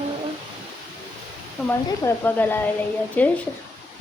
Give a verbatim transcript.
તો મને છે પગાર લાવેલા જઈશ